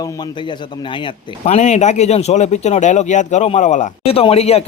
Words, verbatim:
મન થઈ જશે તમને અહીંયા જ તે. પાણીની ટાંકી જોઈને શોલે પિક્ચરનો ડાયલોગ યાદ કરો મારા વાલા. તો મળી ગયા